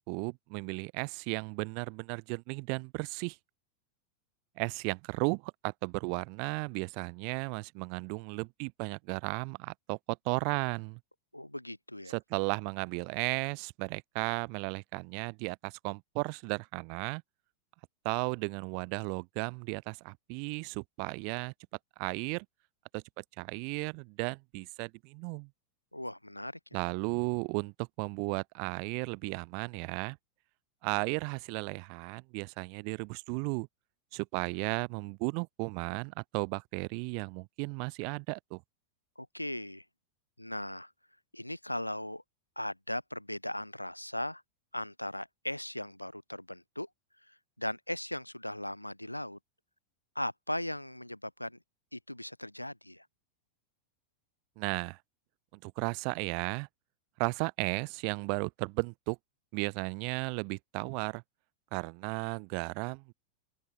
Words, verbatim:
Aku memilih es yang benar-benar jernih dan bersih. Es yang keruh atau berwarna biasanya masih mengandung lebih banyak garam atau kotoran. Oh, begitu ya. Setelah mengambil es, mereka melelehkannya di atas kompor sederhana atau dengan wadah logam di atas api supaya cepat air atau cepat cair dan bisa diminum. Wah, menarik ya. Lalu untuk membuat air lebih aman ya, air hasil lelehan biasanya direbus dulu supaya membunuh kuman atau bakteri yang mungkin masih ada tuh. Oke. Nah, ini kalau ada perbedaan rasa antara es yang baru terbentuk dan es yang sudah lama di laut, apa yang menyebabkan itu bisa terjadi ya? Nah, untuk rasa ya, rasa es yang baru terbentuk biasanya lebih tawar karena garam